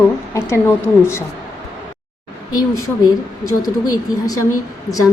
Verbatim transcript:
একটা নতুন উৎসব। এই উৎসবের যতটুকু ইতিহাস আমি জান